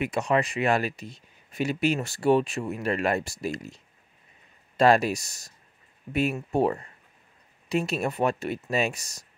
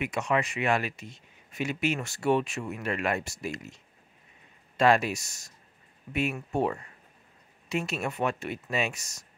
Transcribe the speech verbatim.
speak a harsh reality Filipinos go through in their lives daily. That is, being poor, thinking of what to eat next,